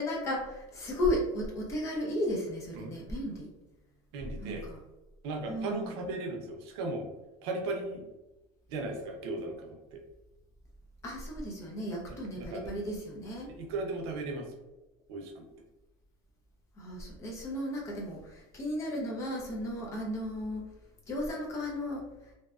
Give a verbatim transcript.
なんかすごい お, お手軽いいですね、それね、便利。便利で、なんか軽く食べれるんですよ。しかもパリパリじゃないですか、餃子の皮って。あ、そうですよね、焼くとねパリパリですよね。いくらでも食べれます、美味しくって。あ、そえそのなんかでも気になるのは、そのあの餃子の皮の